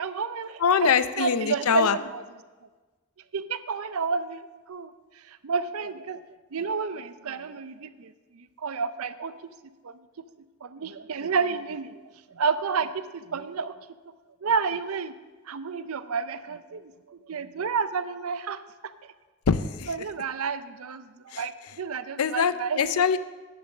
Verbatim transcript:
Oh, they're still in the shower. when I was in school, my friend, because you know when we're in school, I don't know, you did this. You call your friend, oh, keep seat for me, keep seat for me. Especially in uni. I'll call her, keep seat for me. She's like, okay, so where are you going? I'm waiting on my way. I can see the school gates. Whereas I'm in my house. So these are lies we just do. Like, these are just lies Exactly. I Actually,